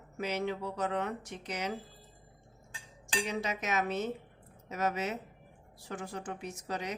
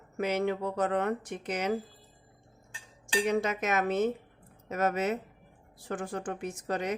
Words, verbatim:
Main উপকরণ chicken. চিকেনটাকে আমি এভাবে ছোট ছোট পিস করে